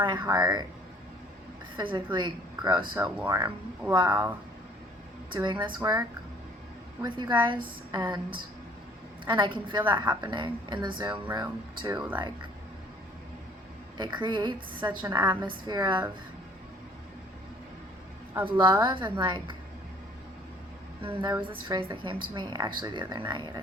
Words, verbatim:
My heart physically grows so warm while doing this work with you guys, and and I can feel that happening in the Zoom room too. Like, it creates such an atmosphere of of love, and like, and there was this phrase that came to me actually the other night. I